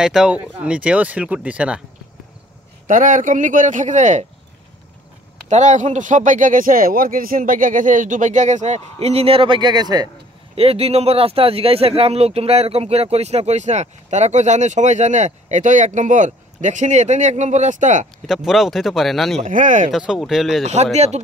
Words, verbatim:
এটাও নিচেও সিলকুট দিছে না তারা এরকম নি করে থাকে যে তারা এখন তো সব বাইকা গেছে ওয়ার্ক এডিশন বাইকা গেছে এস দু বাইকা গেছে ইঞ্জিনিয়ারও বাইকা গেছে এই দুই নম্বর রাস্তা জিগাইছে গ্রাম লোক তোমরা এরকম করে করিস না করিস না তারা কই জানে সবাই জানে এটাই এক নম্বর দেখছিনি এটাই এক নম্বর রাস্তা এটা পুরা উঠাইতে পারে না নি হ্যাঁ এটা সব উঠাই লয়ে যেতে পারে হাত দিয়া